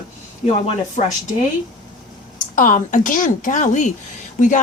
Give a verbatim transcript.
you know, I want a fresh day. Um, again, golly, we got